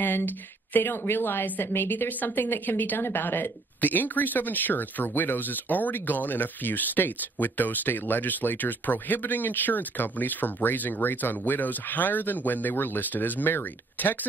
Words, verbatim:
and they don't realize that maybe there's something that can be done about it. The increase of insurance for widows is already gone in a few states, with those state legislatures prohibiting insurance companies from raising rates on widows higher than when they were listed as married. Texas